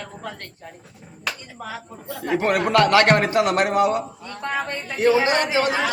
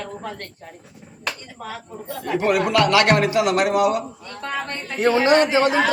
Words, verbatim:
ఇప్పుడు నాకేమైనా ఇస్తుందా మరి మావ